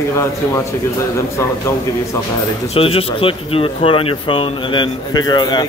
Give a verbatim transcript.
Think about it too much because themselves don't give yourself a headache. Just, so just, just click to do record on your phone and then and figure out after.